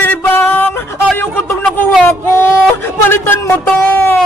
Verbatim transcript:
Bang, ayaw ko itong nakuha ko. Balitan mo to.